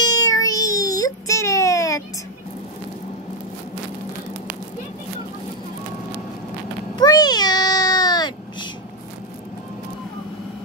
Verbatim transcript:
Mary, you did it! Branch!